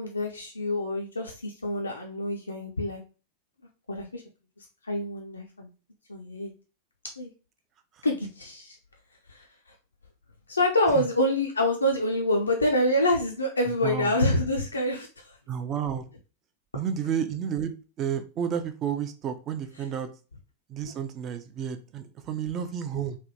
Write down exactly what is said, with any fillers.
vex you, or you just see someone that annoys you and you be like, "Ah, God, I wish I could just carry one knife and beat you on your head." Hey, take it. So I thought I was only I was not the only one, but then I realized it's not everybody Wow. that has this kind of thought. Now, wow. I know the way you know the way uh, older people always talk when they find out this something that is weird, and from a loving home.